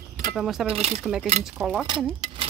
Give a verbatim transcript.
Só pra mostrar pra vocês como é que a gente coloca, né?